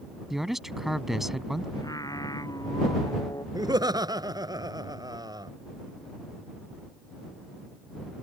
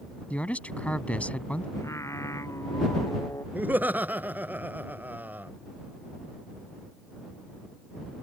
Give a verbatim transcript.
The artist who carved this had one...